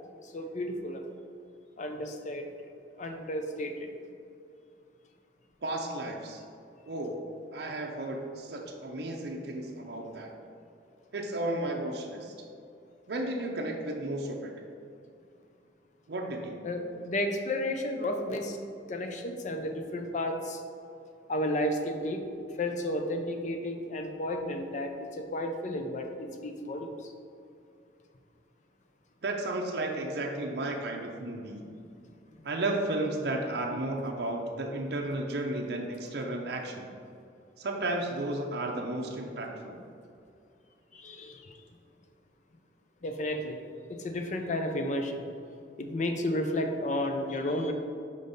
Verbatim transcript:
So beautiful, understated, understated. Past lives. Oh, I have heard such amazing things about that. It's on my watch list. When did you connect with most of it? What did you? Uh, the exploration of these connections and the different paths our lives can take, it felt so authenticating and poignant that it's a quiet feeling, but it speaks volumes. That sounds like exactly my kind of movie. I love films that are more about the internal journey than external action. Sometimes those are the most impactful. Definitely. It's a different kind of immersion. It makes you reflect on your own